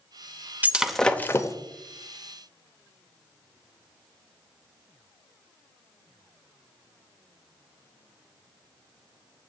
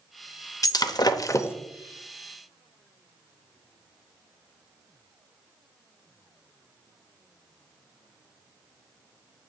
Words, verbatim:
(no speech)